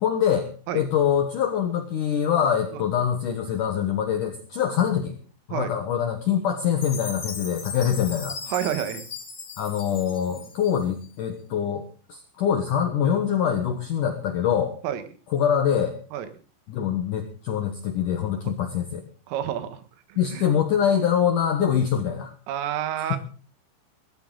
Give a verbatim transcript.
ほんで、はい。えっと、中学の時は、えっと、男性、女性、男性の順番で、で、中学さんねんの時、まはい。たこれがね、金八先生みたいな先生で、竹谷先生みたいな、はいはいはい。あのー当時、えっと、当時さん、もうよんじゅうまえで独身だったけど、はい。小柄で、はい。でも熱情熱的で、ほんと金八先生。ははは。でしてモテないだろうな、でもいい人みたいな。あ